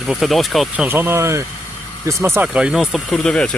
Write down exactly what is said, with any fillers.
Bo wtedy ośka odciążona jest masakra i non stop, kurde, wiecie.